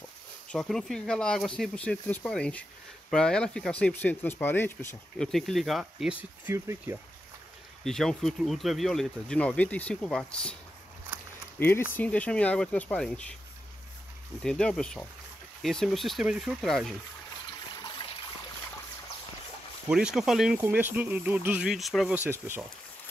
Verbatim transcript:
Só que não fica aquela água cem por cento transparente. Para ela ficar cem por cento transparente, pessoal, eu tenho que ligar esse filtro aqui, ó. E já é um filtro ultravioleta de noventa e cinco watts. Ele sim deixa a minha água transparente. Entendeu, pessoal? Esse é meu sistema de filtragem. Por isso que eu falei no começo do, do, dos vídeos para vocês, pessoal.